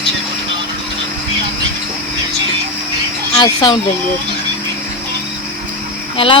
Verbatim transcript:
ఆ సౌండ్ ఎలా